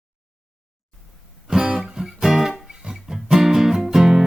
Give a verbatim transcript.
(no speech)